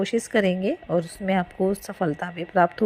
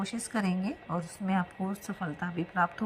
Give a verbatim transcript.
कोशिश करेंगे और उसमें आपको सफलता भी प्राप्त हो।